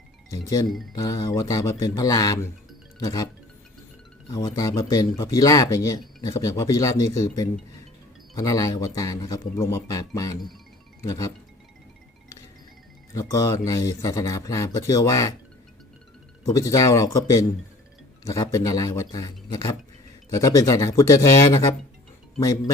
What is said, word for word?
อย่างเช่นอวตารมาเป็นพระรามนะครับอวตารมาเป็นพระพิราบอย่างเงี้ยนะครับอย่างพระพิราบนี่คือเป็นพระนารายณ์อวตารนะครับผมลงมาปราบมารนะครับแล้วก็ในศาสนาพราหมณ์ก็เชื่อว่าพระพุทธเจ้าเราก็เป็นนะครับเป็นนารายณ์อวตารนะครับแต่ถ้าเป็นศาสนาพุทธแท้ๆนะครับไม่